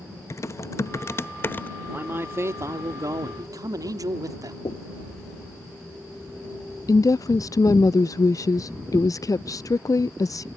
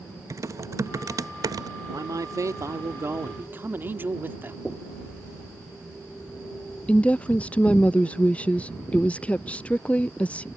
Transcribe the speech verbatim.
By my faith I will go and become an angel with them. In deference to my mother's wishes, it was kept strictly a secret.